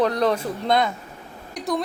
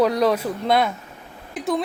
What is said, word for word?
বললো সুদমা তুমি